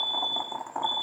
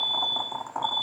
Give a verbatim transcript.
(no speech)